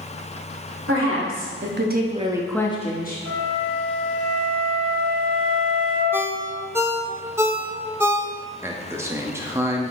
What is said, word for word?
Perhaps, if particularly questioned, at the same time,